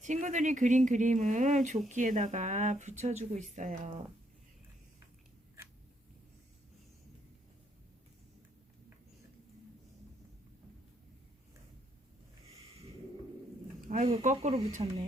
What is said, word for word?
친구들이 그린 그림을 조끼에다가 붙여주고 있어요. 아이고, 거꾸로 붙였네.